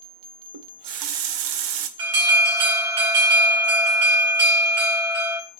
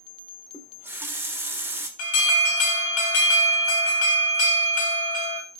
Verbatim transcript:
(no speech)